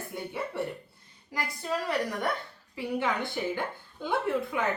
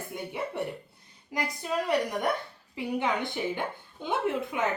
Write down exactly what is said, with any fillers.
ലേക്ക് വരും. Next one വരുന്നത് pink ആണ് ഷെയ്ഡ്. നല്ല ബ്യൂട്ടിഫുൾ ആയിട്ട്